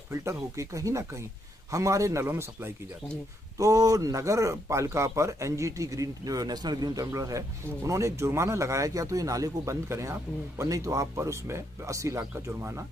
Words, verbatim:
Filter होके कहीं ना कहीं हमारे नलों में सप्लाई की जाती है। तो नगर पालिका पर NGT green national green tribunal है, उन्होंने एक जुर्माना लगाया कि या तो ये नाले को बंद करें आप, और नहीं तो आप पर उसमें अस्सी लाख का जुर्माना